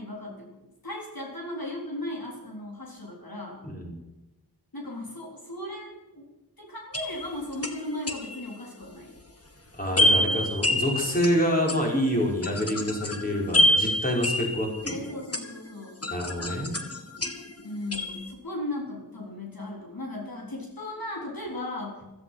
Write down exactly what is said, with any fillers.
分かってくる。大して頭が良くないアスカの発祥だから、うん、なんかもうそそれって考えれば、まあ、その振る舞いは別におかしくはない。ああ、じゃああれか、その属性がまあいいようにラベリングされているが、実態のスペックはっていう。そうそうそうそう。なるほどね。うん、そこはなんか多分めっちゃあると思う。なんかだから適当な、例えば